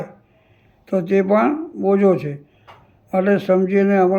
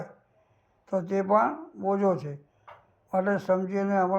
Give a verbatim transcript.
તો તે પણ બોજો છે. માટે સમજીને